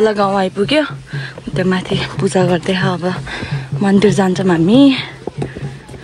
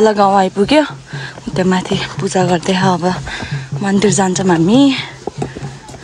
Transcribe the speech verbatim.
गाउँ आइपुग्यो उता माथि पूजा गर्दै अब मन्दिर जान्छौँ हामी